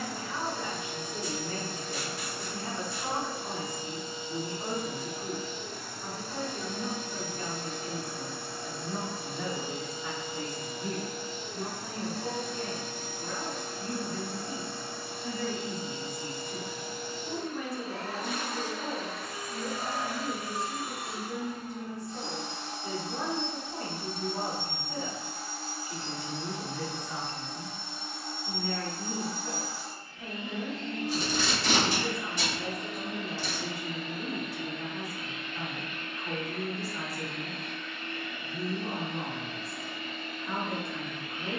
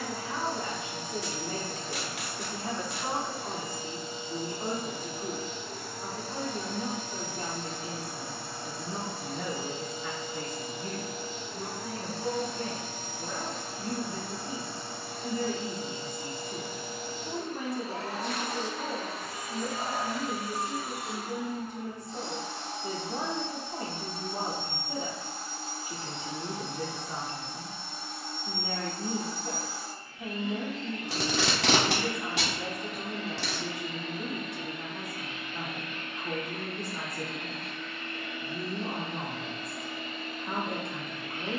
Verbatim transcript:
The power to action simply makes clear that we have a spark of honesty will be open to court. I suppose you're not so young and innocent as not to know if this act pleases you. You're playing a bold game, or else you've been deceived. And very easily deceived too. Forty ways of the wand to save all, yet by undoing the secret they yearning to install, there's one little point you do well to consider, she continued in little sarcasm. He married me first, paying no heed to you, and his eyes rested on the man which you believed to be her husband, and, coldly and decisively, you are lawless. I'll bet I can close